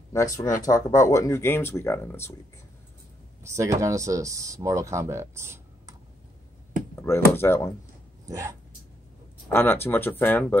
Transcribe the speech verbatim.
Next, we're going to talk about what new games we got in this week. Sega Genesis, Mortal Kombat. Everybody loves that one. Yeah. I'm not too much a fan, but